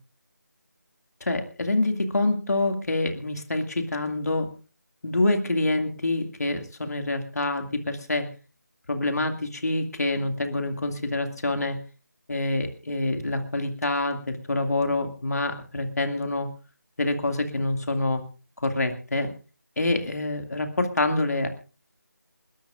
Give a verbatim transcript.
Cioè, renditi conto che mi stai citando due clienti che sono in realtà di per sé problematici, che non tengono in considerazione, ehm, ehm, la qualità del tuo lavoro, ma pretendono delle cose che non sono corrette e, ehm, rapportandole